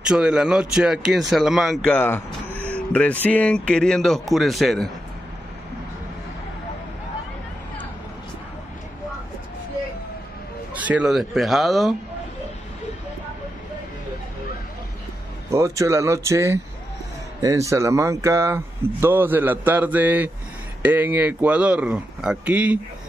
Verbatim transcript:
ocho de la noche aquí en Salamanca, recién queriendo oscurecer. Cielo despejado. ocho de la noche en Salamanca, dos de la tarde en Ecuador. Aquí